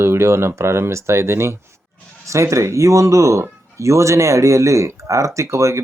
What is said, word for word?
ವಿಡಿಯೋವನ್ನು ಪ್ರಾರಂಭಿಸ್ತಾ ಇದ್ದೀನಿ. ಸ್ನೇಹಿತರೆ, ಈ ಒಂದು ಯೋಜನೆ ಅಡಿಯಲ್ಲಿ ಆರ್ಥಿಕವಾಗಿ